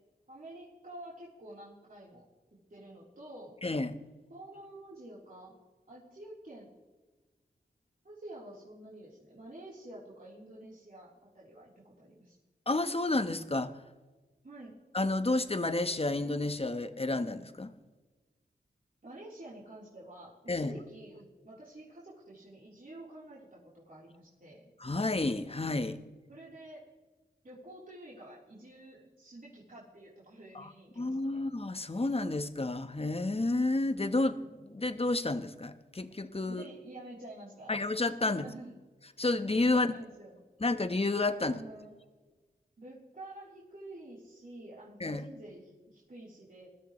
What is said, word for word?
アメリカは結構何回も行ってるのと、ええ。東南アジアか。アジア圏、アジアはそんなにですね。マレーシアとかインドネシアあたりは行ったことあります。ああ、そうなんですか。はい。あの、どうしてマレーシア、インドネシアを選んだんですか？マレーシアに関しては、一時ええ。期、う私、家族と一緒に移住を考えてたことがありまして、はい、はい。それで旅行というよりかは移住すべきかっていうところで見に行きましたね。ああ、そうなんですか。へえ。で、どう、で、どうしたんですか結局？で、やめちゃいましあ、た。やめちゃったんです。そう、理由は、そうなんですよ。なんか理由があったんですか？あの、物価が低いし、あの、個人ええ。税ひ低いしで、